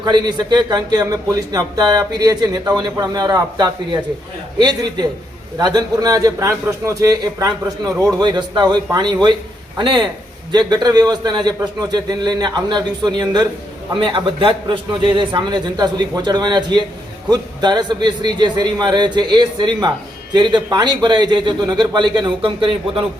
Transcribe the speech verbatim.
કરી નહીં શકે, કારણ કે અમે પોલીસને હપ્તા આપી રહ્યા છીએ, નેતાઓને પણ અમે અમારા હપ્તા આપી રહ્યા છીએ. એ જ રીતે રાધનપુરના જે પ્રાણ પ્રશ્નો છે એ પ્રાણ પ્રશ્નો રોડ હોય, રસ્તા હોય, પાણી હોય અને જે ગટર વ્યવસ્થાના જે પ્રશ્નો છે તેને લઈને આવનાર દિવસોની અંદર અમે આ બધા જ પ્રશ્નો જે છે સામાન્ય જનતા સુધી પહોંચાડવાના છીએ. ખુદ ધારાસભ્યશ્રી જે શેરીમાં રહે છે એ શેરીમાં જે રીતે પાણી ભરાય છે તો નગરપાલિકાને હુકમ કરીને પોતાનું